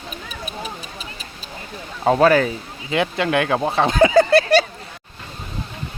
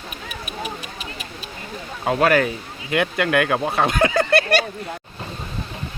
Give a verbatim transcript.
เอาว่าได้เฮ็ดจังไดกับว่าเขา